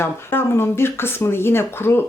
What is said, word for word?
Ben bunun bir kısmını yine kuru